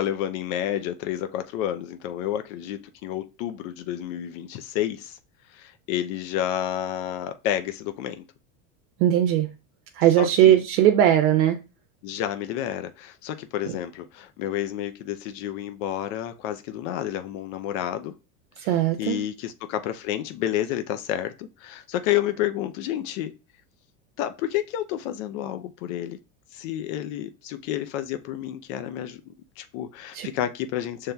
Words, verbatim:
levando em média três a quatro anos. Então eu acredito que em outubro de dois mil e vinte e seis, ele já pega esse documento. Entendi. Aí já Só te que te libera, né. já me libera. Só que, por exemplo, meu ex meio que decidiu ir embora quase que do nada. Ele arrumou um namorado Certo. e quis tocar pra frente, beleza, ele tá certo. Só que aí eu me pergunto: "Gente, tá, por que que eu tô fazendo algo por ele, se ele se o que ele fazia por mim, que era me aju tipo, Ti ficar aqui pra gente ser